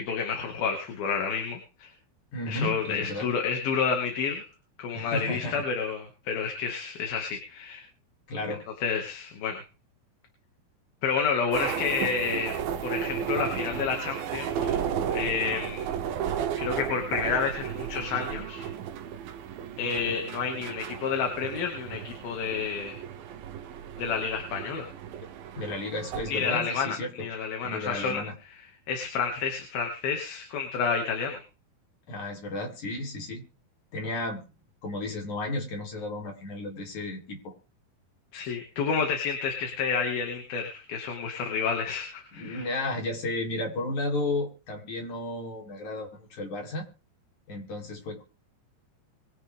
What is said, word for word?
tipo que mejor juega al fútbol ahora mismo. Uh-huh. Eso es duro, es duro de admitir como madridista, pero, pero es que es, es así. Claro. Entonces, bueno. Pero bueno, lo bueno es que, por ejemplo, la final de la Champions, eh, creo que por primera vez en muchos años, eh, no hay ni un equipo de la Premier ni un equipo de, de la Liga Española. De la Liga es, es ni de la alemana, sí, ni de la alemana. O sea, son, es francés, francés contra italiano. Ah, es verdad, sí, sí, sí. Tenía, como dices, no años que no se daba una final de ese tipo. Sí, ¿tú cómo te sientes que esté ahí el Inter, que son vuestros rivales? Ya, ya sé, mira, por un lado también no me agrada mucho el Barça, entonces fue